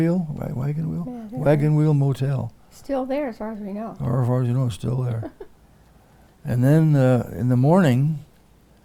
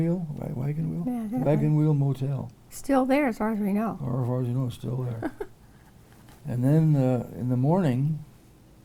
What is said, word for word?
Wheel, right? Wagon Wheel? Yeah, Wagon Wheel Motel. Still there as far as we know. Or as far as you know, it's still there. And then uh, in the morning,